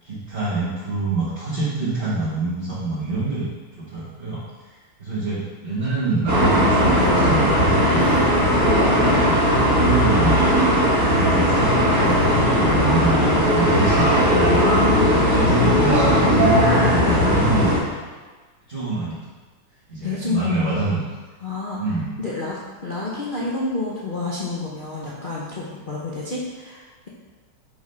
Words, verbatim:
기타 F 막 터질 듯한 막 음성 막 이런 게 좋더라고요. 그래서 이제 옛날에는 라디오를 조그마하게 이제 네 좀 마음에 와닿는 아 음. 근데 락 락이나 이런 거 좋아하시는 거면 약간 좀 뭐라고 해야 되지?